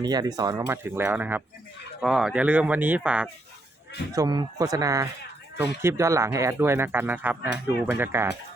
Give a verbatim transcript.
นี่อดิศรก็มาถึงแล้วนะครับก็อย่าลืมวันนี้ฝากชมโฆษณาชมคลิปย้อนหลังให้แอดด้วยนะกันนะครับนะดูบรรยากาศ